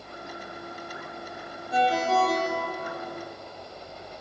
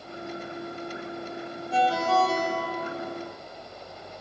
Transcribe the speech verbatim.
(no speech)